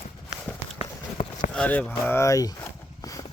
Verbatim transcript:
আরে ভাই